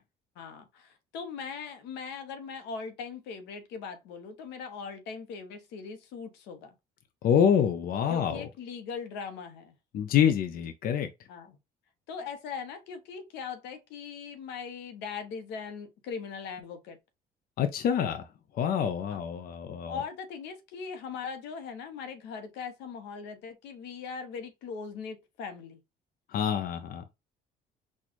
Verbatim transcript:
हाँ, तो मैं मैं अगर मैं ऑल टाइम फ़ेवरेट की बात बोलूँ तो मेरा all time favourite series suits होगा, ओह जो कि वाओ! एक लीगल ड्रामा है। जी, जी, जी, करेक्ट। हाँ, तो ऐसा है ना क्योंकि क्या होता है कि my dad is an criminal advocate. अच्छा! वाओ, हाँ, वाओ, वाओ, वाओ! और द थिंग इज़ कि हमारा जो है ना हमारे घर का ऐसा माहौल रहता है कि we are very close knit family. हाँ, हाँ, हाँ।